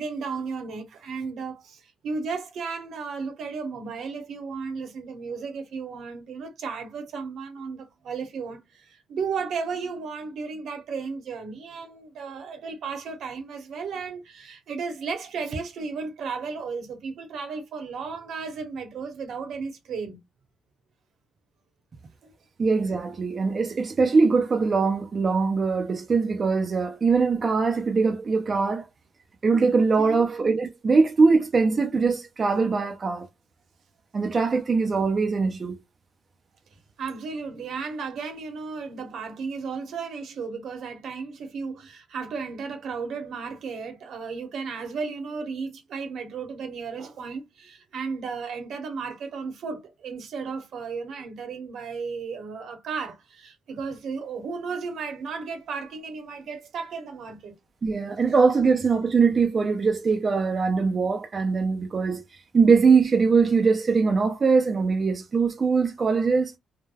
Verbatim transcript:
down your neck, and uh, you just can uh, look at your mobile if you want, listen to music if you want, you know, chat with someone on the call if you want, do whatever you want during that train journey, and uh, it will pass your time as well, and it is less strenuous to even travel also. People travel for long hours in metros without any strain. Yeah, exactly, and it's, it's especially good for the long long uh, distance because uh, even in cars, if you take up your car, it will take a lot of. It is makes too expensive to just travel by a car, and the traffic thing is always an issue. Absolutely. And again, you know, the parking is also an issue because at times, if you have to enter a crowded market, uh, you can as well, you know, reach by metro to the nearest point and uh, enter the market on foot instead of, uh, you know, entering by uh, a car. Because uh, who knows, you might not get parking and you might get stuck in the market. Yeah, and it also gives an opportunity for you to just take a random walk, and then because in busy schedules you're just sitting on office and or maybe a school, schools, colleges.